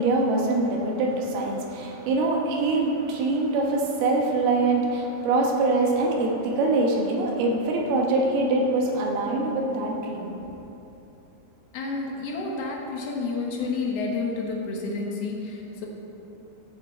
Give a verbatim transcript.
India wasn't limited to science. You know, he dreamed of a self-reliant, prosperous, and ethical nation. You know, every project he did was aligned with that dream. And you know, that vision eventually led him to the presidency. So